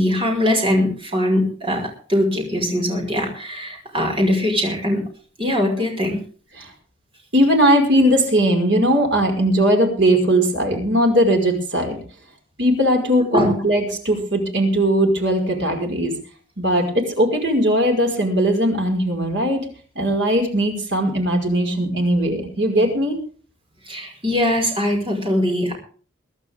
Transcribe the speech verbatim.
harmless and fun uh, to keep using Zodiac uh, in the future. And yeah, what do you think? Even I feel the same. You know, I enjoy the playful side, not the rigid side. People are too complex to fit into twelve categories, but it's okay to enjoy the symbolism and humor, right? And life needs some imagination anyway. You get me? Yes, I totally